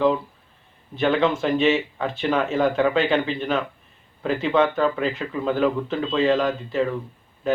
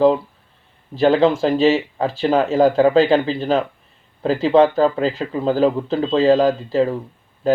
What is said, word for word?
గౌడ్, జలగం సంజయ్, అర్చన ఇలా తెరపై కనిపించిన ప్రతి పాత్ర ప్రేక్షకుల మధ్యలో గుర్తుండిపోయేలా దిద్దాడు.